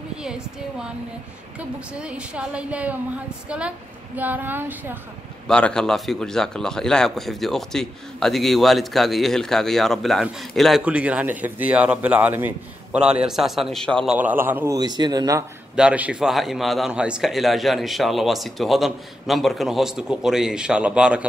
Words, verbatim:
ويستي وان كبوكسده إن شاء الله إلهي وما هالسكلا قاران شيخا بارك الله فيك وجزاك الله خير إلهي أكو حفظي أختي أديكي والد كاغي يهل كاغي يا رب العالمين إلهي كل جنهني حفظي يا رب العالمين ولا لي أساسا إن شاء الله ولا الله نوغيسين لنا دار الشفاء إمادان وها إسكا علاجان إن شاء الله واسيتو هذا نمبر كانوا هوستكو قرية إن شاء الله بارك